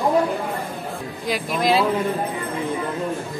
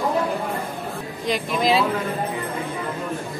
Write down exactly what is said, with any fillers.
Y aquí miren